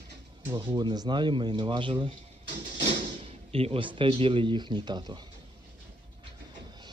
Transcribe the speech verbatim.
Вагу не знаю, ми її не важили. І ось той білий їхній тато.